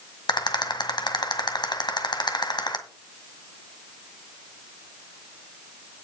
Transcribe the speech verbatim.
(no speech)